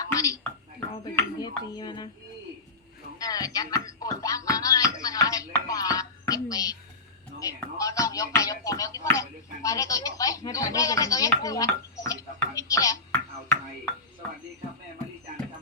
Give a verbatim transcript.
มาดิเอาไปกินเทปนี้มานะเออจันมันโอนตังมาง่ายมันมาให้ปาเก็บไปเอาน้องยกไปยกของแล้วคิดว่าไงไปได้ตัวยัดไปดูได้ได้ตัวยัดไปกินแล้ว